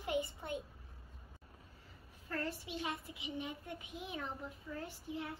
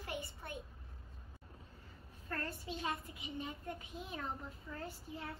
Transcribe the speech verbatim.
faceplate. First, we have to connect the panel, but first you have